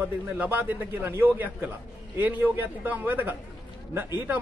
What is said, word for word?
ලබා දෙන්න කියලා නියෝගයක් කළා. ඒ නියෝගයත් ඉතාම වැදගත්. ඊට